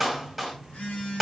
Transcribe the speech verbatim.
(no speech)